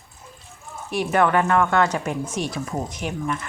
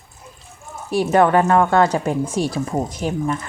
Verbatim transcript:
กลีบดอกด้านนอกก็จะเป็นสีชมพูเข้มนะคะ